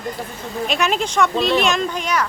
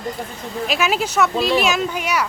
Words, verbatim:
এখানে কি সব লিলিয়ান ভাইয়া?